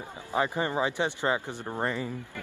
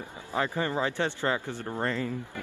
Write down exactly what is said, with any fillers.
I couldn't ride test track because of the rain.